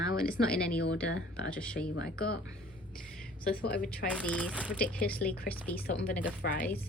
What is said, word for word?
now, and it's not in any order, but I'll just show you what I got. So I thought I would try these ridiculously crispy salt and vinegar fries.